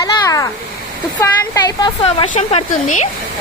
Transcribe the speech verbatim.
అలా తుఫాన్ type of వర్షం పడుతుంది.